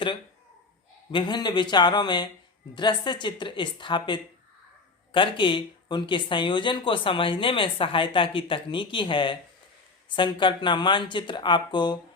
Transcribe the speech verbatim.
चित्र विभिन्न विचारों में दृश्य चित्र स्थापित करके उनके संयोजन को समझने में सहायता की तकनीकी है। संकल्पना मानचित्र आपको